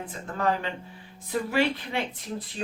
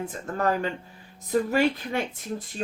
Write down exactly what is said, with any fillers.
at the moment. So reconnecting to